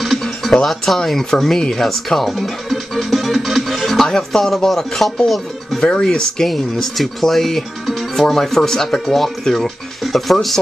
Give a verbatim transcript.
Well, that time for me has come. I have thought about a couple of various games to play for my first Epic walkthrough. The first